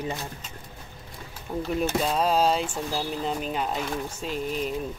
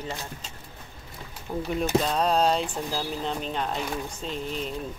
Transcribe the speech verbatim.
Lahat. Ang gulo guys, ang dami naming aayusin.